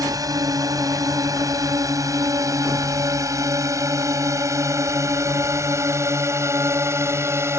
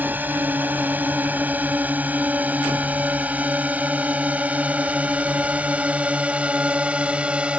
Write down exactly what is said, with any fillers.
(no speech)